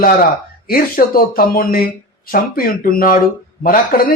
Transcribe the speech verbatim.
లారా ఈర్ష్యతో తమ్ముణ్ణి చంపి ఉంటున్నాడు. మరి అక్కడ